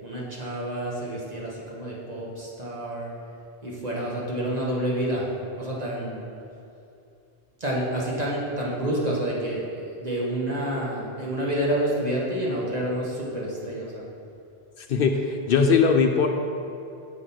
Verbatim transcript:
una chava se vistiera así como de popstar y fuera, o sea, tuviera una doble vida, o sea, tan, tan así tan, tan brusca, o sea, de que de una, en una vida era estudiante y en la otra era una superestrella, o sea. Sí, yo sí lo vi por,